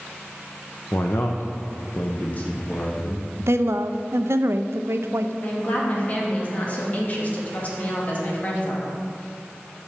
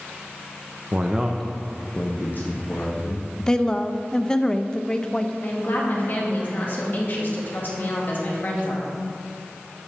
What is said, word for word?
Why not? What do they see for often? They love and venerate the great white. I am glad my family is not so anxious to thrust me off as my friends are.